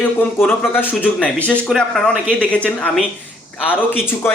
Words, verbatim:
এরকম কোনো প্রকার সুযোগ নাই। বিশেষ করে আপনারা অনেকেই দেখেছেন আমি আরও কিছু